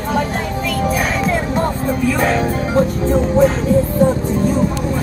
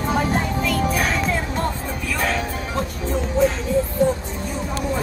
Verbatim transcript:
My life ain't dead and most of you. What you do with it is up to you.